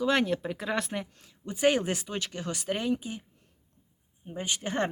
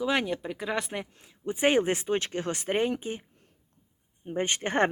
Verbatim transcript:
Пакування прекрасне. У цей листочки гостренькі. Бачите, гарно.